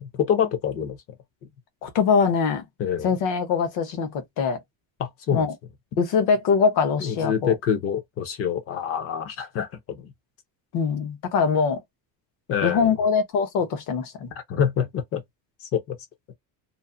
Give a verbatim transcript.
言葉とかはどうなんですか？言葉はね、えー、全然英語が通じなくって、あ、そうなんですね。ウズベク語かロシア語。ウズベク語、ロシア語。ああ、なるほど。うん。だからもう、日本語で通そうとしてましたね。そうですね。